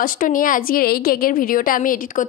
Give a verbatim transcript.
কষ্ট নিয়ে আজকের এই কেকের ভিডিওটা আমি এডিট করতে